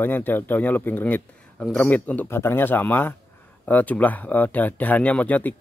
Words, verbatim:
daunnya daunnya lebih ngerengit ngeremit. Untuk batangnya sama, e, jumlah e, dah dahannya maksudnya tiga